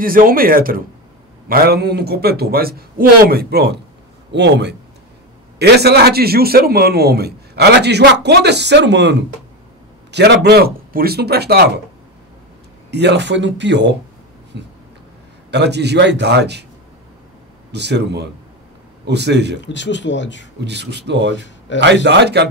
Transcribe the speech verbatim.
dizer homem hétero, mas ela não, não completou. Mas o homem, pronto, o homem. Esse ela atingiu o ser humano, o homem. Ela atingiu a cor desse ser humano, que era branco, por isso não prestava. E ela foi no pior. Ela atingiu a idade do ser humano. Ou seja... O discurso do ódio. O discurso do ódio. É, a idade, cara...